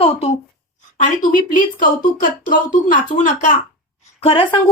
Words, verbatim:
कौतुक. आणि तुम्ही प्लीज कौतुक कौतुक नाचवू नका. खरं सांगू